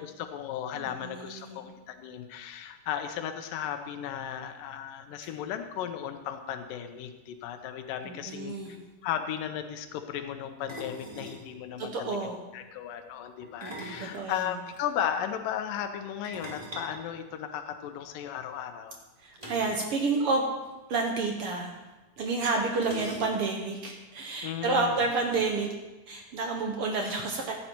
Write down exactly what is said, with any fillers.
gusto ko o halaman na gusto kong itanim. Ah, isa na 'to sa hobby na, ah, nasimulan ko noon pang pandemic, 'di ba? Dami-dami kasing Mm. hobby na nadiskubre mo nung pandemic na hindi mo naman talaga Totoo. ginagawa noon, 'di ba? Mm, totoo Um, 'yan. ikaw ba, ano ba ang hobby mo ngayon at paano ito nakakatulong sa'yo araw-araw? Ayan, speaking of plantita, naging hobby ko lang 'yan nung pandemic. Pero Hmm. after pandemic, naka-move on na rin ako sa kan